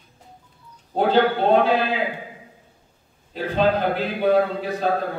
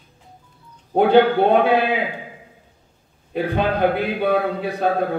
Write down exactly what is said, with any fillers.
वो जब गौ ने इरफान हबीब और उनके साथ